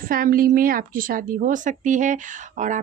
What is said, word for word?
family में आपकी शादी हो सकती है और आप